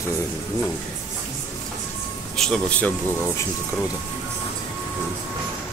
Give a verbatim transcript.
Ну, чтобы все было, в общем-то, круто.